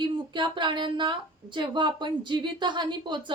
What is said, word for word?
की मुक्या प्राण्यांना जेव्हा आपण जीवितहानी पोहोचवतो